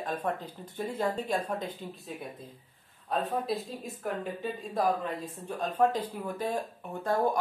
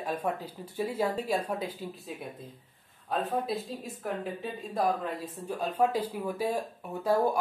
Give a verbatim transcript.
Alpha testing. तो चलिए जानते हैं कि अल्फा टेस्टिंग किसे कहते हैं। Alpha testing is conducted in the organisation. जो अल्फा टेस्टिंग होते हैं होता है वो